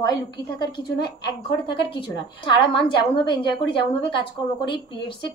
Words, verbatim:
ভয় লুকিয়ে থাকার কিছু নয়, এক ঘরে থাকার কিছু নয়। সারা মান্থ যেমনভাবে এনজয় করি, যেমনভাবে কাজকর্ম করি, পিরিয়ডসে